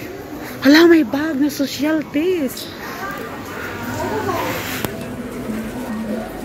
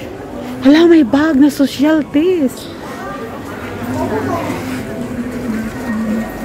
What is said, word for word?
Hala, may bag na social taste.